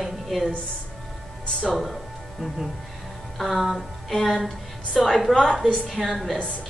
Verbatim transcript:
is solo. Mm-hmm. um, and so I brought this canvas